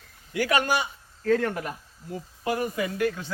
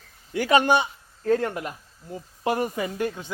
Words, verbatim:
ഈ കാണുന്ന ഏരിയ ഉണ്ടല്ലോ മുപ്പത് സെന്റ് കൃഷി